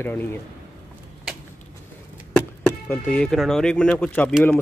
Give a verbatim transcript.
करानी है, कल तो ये कराना। और एक मैंने आपको चाबी वाला